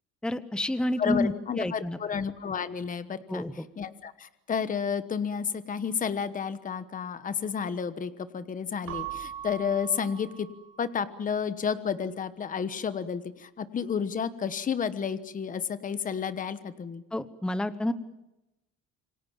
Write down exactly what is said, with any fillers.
तर अशी गाणी तुम्ही बरोबर आहे. नक्की तुम्हाला ऐकायला भरपूर पाहिजे. अनुभव आलेला आहे बरं का हो, हो. याचा. तर अ, तुम्ही असं काही सल्ला द्याल का? का असं झालं ब्रेकअप वगैरे झाले, तर अ, संगीत कितपत आपलं जग बदलतं, आपलं आयुष्य बदलते, आपली ऊर्जा कशी बदलायची, असं काही सल्ला द्याल का तुम्ही? हो, मला वाटतं ना